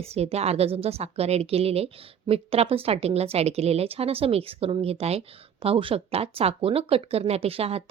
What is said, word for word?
येते. अर्धा चमचा साखर ॲड केलेली आहे. मीठ तर आपण स्टार्टिंगलाच ॲड केलेलं आहे. छान असं मिक्स करून घेत आहे. पाहू शकता चाकूनं कट करण्यापेक्षा हात